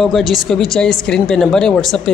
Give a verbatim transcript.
होगा। जिसको भी चाहिए स्क्रीन पे नंबर है, व्हाट्सएप पे